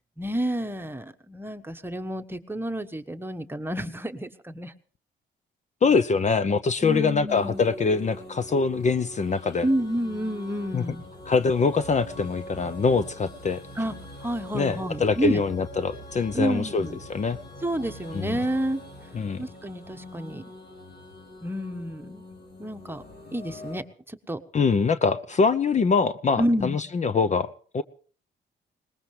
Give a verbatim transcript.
ねえ、なんかそれもテクノロジーでどうにかならないですかね。そうですよね。もうお年う寄りがなんかん。働ける、なんか仮想の現実の中で、うんうんうんうん。体を動かさなくてもいいから、脳を使って、あ、はいはいね、はい。ね。働けるようになったら全然面白いうん。ですよね。そうですようん。ね。うん。確かに確かに。うん。なんかいいですね。ちょっとうん、なんか不安よりも、まあ、楽うん。しみの方が、お